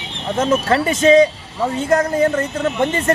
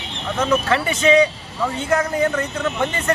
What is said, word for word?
ಅದನ್ನು ಖಂಡಿಸಿ ನಾವು ಈಗಾಗಲೇ ಏನು ರೈತರನ್ನು ಬಂಧಿಸಿ